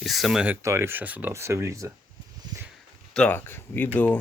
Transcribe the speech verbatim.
із семи гектарів ще сюди все влізе. Так, відео